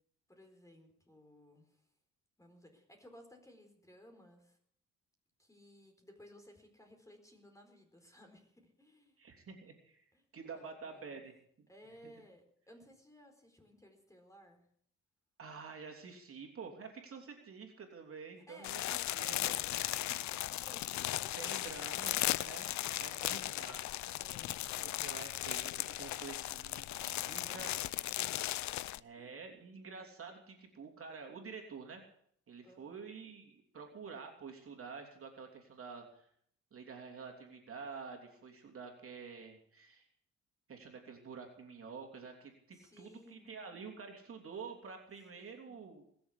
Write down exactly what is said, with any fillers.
por exemplo, vamos ver. É que eu gosto daqueles dramas que, que depois você fica refletindo na vida, sabe? Que dá bata bad. É, eu não sei se você já assistiu Interestelar. Ah, já assisti. Pô, é ficção científica também, então tem um drama, né? É engraçado que, tipo, o cara, o diretor, né? Ele foi procurar, pô, estudar, estudar aquela questão da lei da relatividade, foi estudar que é questão daqueles buracos de minhocas, aquele, tipo, tudo que tem Sim. ali o cara estudou para primeiro